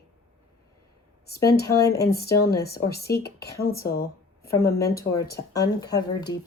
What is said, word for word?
Spend time in stillness or seek counsel from a mentor to uncover deep